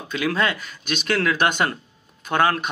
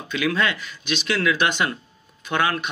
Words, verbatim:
film है जिसके निर्देशन फरहान खान